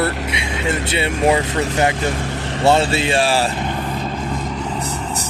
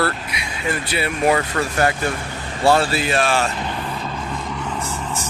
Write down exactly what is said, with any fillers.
in the gym more for the fact of a lot of the uh,